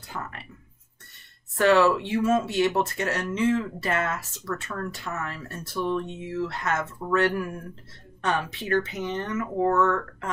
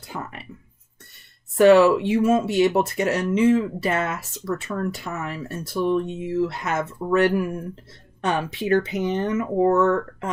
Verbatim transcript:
time. So you won't be able to get a new D A S return time until you have ridden um, Peter Pan or